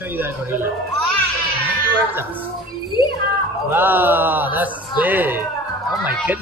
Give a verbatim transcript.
Wow, that's big. Oh my goodness.